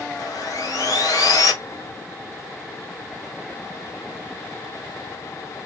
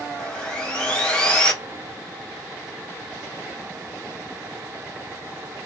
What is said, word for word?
(no speech)